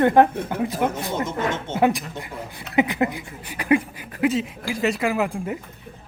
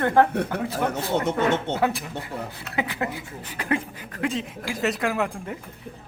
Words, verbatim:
방초? 넣고 넣고 넣고 넣고. 굳이 굳이 배식하는 것 같은데?